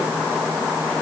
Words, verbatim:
(no speech)